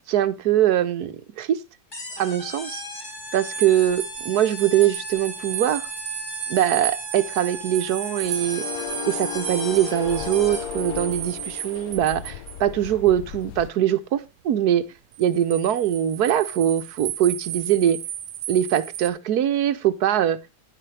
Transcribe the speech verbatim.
qui est un peu, hem, triste, à mon sens, parce que moi, je voudrais justement pouvoir, bah, être avec les gens et et s'accompagner les uns les autres, heu, dans des discussions, bah, pas toujours, heu, tout pas tous les jours profondes, mais il y a des moments où voilà, faut faut faut utiliser les les facteurs clés, faut pas, heu